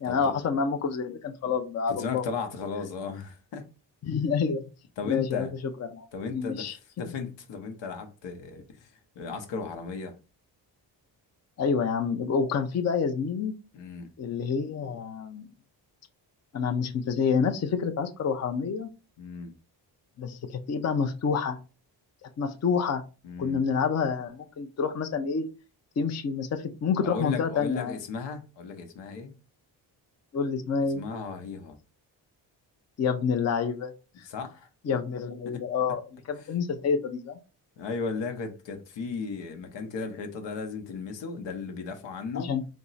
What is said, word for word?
يعني انا لو طب حصل معايا موقف زي ده كان خلاص بقى كنت على زمانك الله. طلعت خلاص اه. ايوه. طب ماشي الف انت شكرا. طب انت ماشي. طب انت طب انت لعبت عسكر وحرامية؟ ايوه يا عم، وكان في بقى يا زميلي امم. اللي هي، انا مش متزايد نفس فكره عسكر وحراميه، امم. بس كانت ايه بقى مفتوحه. كانت مفتوحه، كنا امم. بنلعبها ممكن تروح مثلا ايه، تمشي مسافه، ممكن تروح اقول لك منطقه اقول تانية لك عادي. اسمها اقول لك اسمها ايه؟ تقول لي اسمها ايه؟ اسمها هيها. يا ابن اللعيبه. صح. يا ابن اللعيبه، اه دي كانت بتلمس الحيطه دي صح؟ ايوه، اللي هي كانت كانت في مكان كده الحيطه ده لازم تلمسه، ده اللي بيدافعوا عنه. عشان